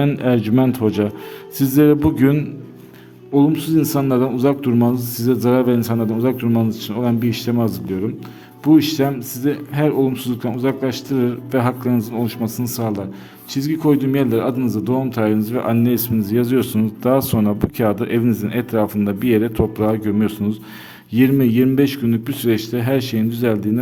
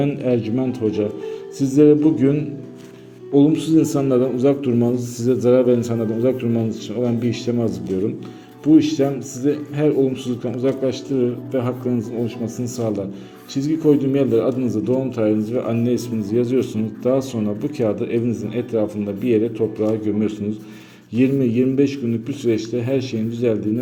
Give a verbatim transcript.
Ben Ercüment Hoca. Sizlere bugün olumsuz insanlardan uzak durmanız, size zarar veren insanlardan uzak durmanız için olan bir işlemi hazırlıyorum. Bu işlem sizi her olumsuzluktan uzaklaştırır ve haklarınızın oluşmasını sağlar. Çizgi koyduğum yerlere adınızı, doğum tarihinizi ve anne isminizi yazıyorsunuz. Daha sonra bu kağıdı evinizin etrafında bir yere toprağa gömüyorsunuz. yirmi yirmi beş günlük bir süreçte her şeyin düzeldiğini